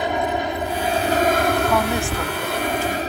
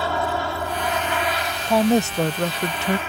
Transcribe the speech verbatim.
Call Mister Record Turn.